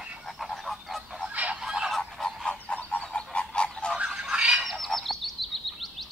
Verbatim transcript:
(no speech)